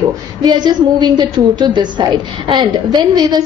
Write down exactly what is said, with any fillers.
We are just moving the two to this side, and when we will